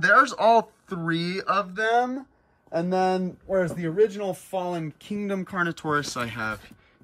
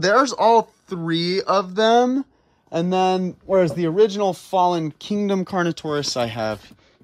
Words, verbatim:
There's all three of them. And then, whereas the original Fallen Kingdom Carnotaurus I have